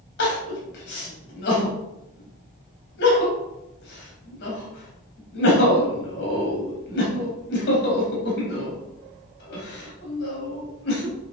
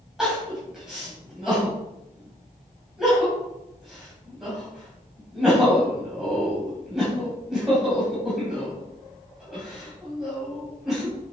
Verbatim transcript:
No, no, no, no, no, no, no, no, no.